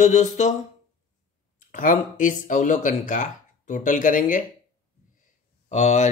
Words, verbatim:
तो दोस्तों हम इस अवलोकन का टोटल करेंगे और